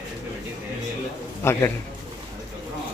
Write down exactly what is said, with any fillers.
Okay.